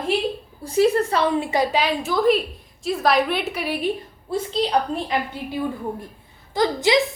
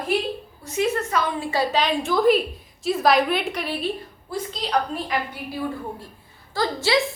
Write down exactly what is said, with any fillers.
वही उसी से साउंड निकलता है। जो भी चीज़ वाइब्रेट करेगी उसकी अपनी एम्पलीट्यूड होगी। तो जिस